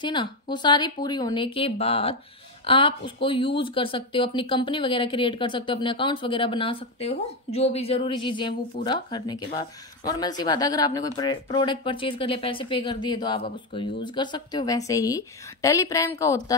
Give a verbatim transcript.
ठीक ना। वो सारी पूरी होने के बाद आप उसको यूज कर सकते हो, अपनी कंपनी वगैरह क्रिएट कर सकते हो, अपने अकाउंट्स वगैरह बना सकते हो, जो भी जरूरी चीजें हैं वो पूरा करने के बाद। नॉर्मल सी बात है, अगर आपने कोई प्रोडक्ट परचेज कर लिया, पैसे पे कर दिए, तो आप अब उसको यूज कर सकते हो। वैसे ही टेलीप्राइम का होता